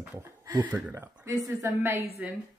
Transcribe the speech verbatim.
We'll figure it out. This is amazing.